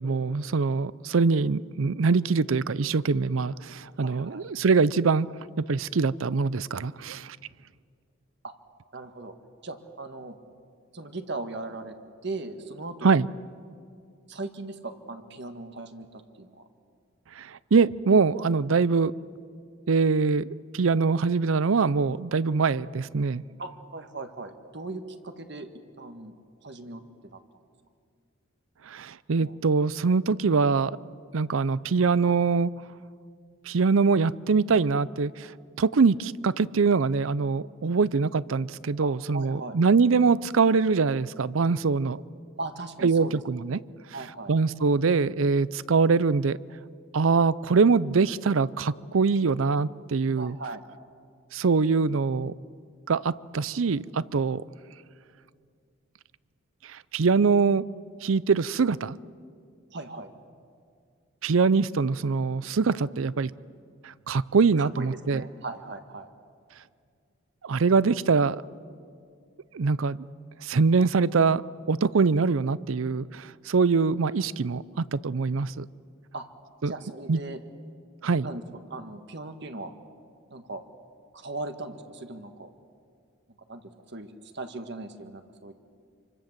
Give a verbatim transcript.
もう、その、それに、ん、なりきるというか、一生懸命、まあ、あの、はいはい。それが一番やっぱり好きだったものですから。あ、なるほど。じゃあ、あの、そのギターをやられて、その後、はい。最近ですか？あの、ピアノを始めたっていうのは。いえ、もう、あの、だいぶ、ええ、ピアノを始めたのはもうだいぶ前ですね。あ、はいはいはい。どういうきっかけで一旦始めようってなったんですか？えっと、その時は、なんか、あの、ピアノピアノもやってみたいなって、特にきっかけっていうのがね、あの、覚えてなかったんですけあ、ど、その、はいはい。何にでも使われるじゃないですか、伴奏の。あ、確かに歌謡そうですね。曲のね、はいはい。伴奏で、ええ、使われるんで、ああ、これもできたらかっこいいよなっていう、はいはい。そういうのがあったし、あとピアノを弾いてる姿はいはい。ピアニストのその姿ってやっぱりかっこいいかっなとこいいですね。思ってはいはいはい。あれができたら、なんか洗練された男になるよなっていう、そういう、ま、意識もあったと思います。あ、うじゃあそれにで、はい。なんですか、あの、ピアノっていうのは、なんか買われたんですか？それともなんかなんか、なんていうんですか、そういうスタジオじゃないですけど、なんかそういう